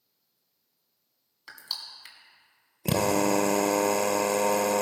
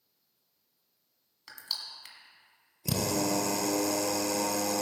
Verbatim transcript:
(no speech)